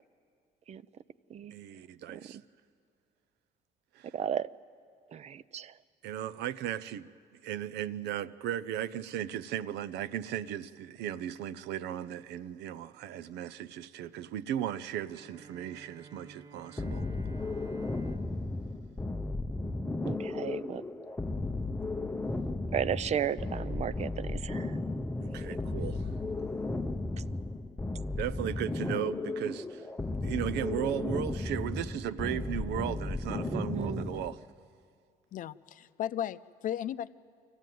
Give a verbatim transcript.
Anthony. Hey, dice. I got it. All right. You know, I can actually, and and uh, Gregory, I can send you, same with Linda, I can send you, you know, these links later on that, in, you know, as messages too, because we do want to share this information as much as possible. Okay. Well, all right, I've shared um, Mark Anthony's. Okay, cool. Definitely good to know, because, you know, again, we're all we're all sharing. This is a brave new world, and it's not a fun world at all. No. By the way, for anybody